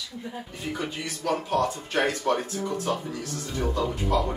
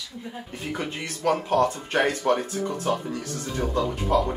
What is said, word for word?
If you could use one part of Jay's body to cut off and use as a dildo, which part would